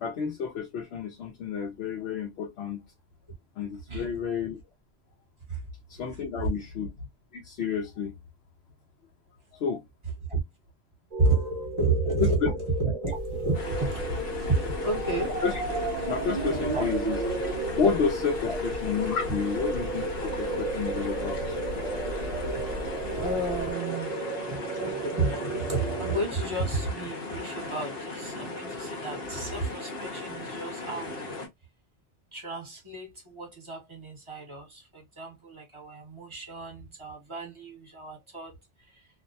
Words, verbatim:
I think self-expression is something that is very, very important, and it's very, very something that we should take seriously. So, my first question, my Okay. first, my first question here is this: what does self-expression mean to you? What do you think self-expression is all about? Um, I'm going to just be brief about this. I'm going to say that self-expression is just how we translate what is happening inside us. For example, like our emotions, our values, our thoughts.